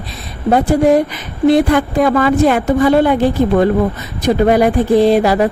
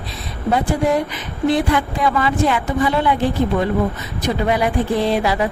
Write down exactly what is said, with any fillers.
বাচ্চাদের নিয়ে থাকতে আমার যে এত ভালো লাগে কি বলবো। ছোটোবেলা থেকে দাদা